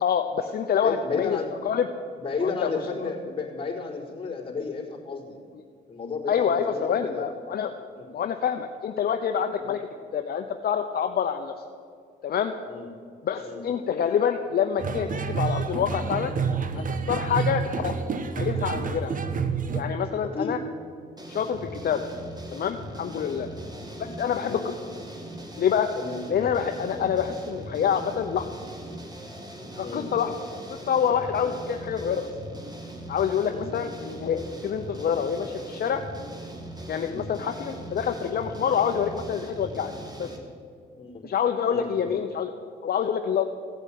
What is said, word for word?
اه بس انت لو هتميز في القالب بعيدا عن الفن، بعيدا عن الفنون الادبيه، افهم قصدي الموضوع. ايوه ايوه ثواني، وانا وانا فاهمك. انت دلوقتي هيبقى عندك ملكه الكتابه، يعني انت بتعرف تعبر عن نفسك، تمام؟ بس انت غالبا لما تيجي تكتب على ارض الواقع فعلا هتختار حاجه تميزها عن غيرها. يعني مثلا انا شاطر في الكتابه، تمام؟ الحمد لله، بس انا بحب القصه. ليه بقى؟ لان انا بحس انا انا بحس ان الحياه عامه لحظه. القصه لحظه، القصه هو واحد عاوز يحكي حاجه صغيره، عاوز يقول لك مثلا في بنت صغيره وهي ماشيه في الشارع كانت يعني مثلا حفله فدخل في رجلها مسمار وعاوز يوريك مثلا ازاي توجعك، بس مش عاوز بقى يقول لك هي مين، مش عاوز، هو عاوز يقول لك اللقطه.